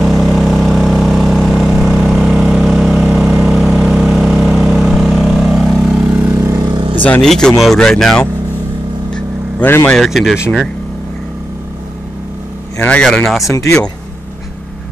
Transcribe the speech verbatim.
is on eco mode right now, running my air conditioner, and I got an awesome deal.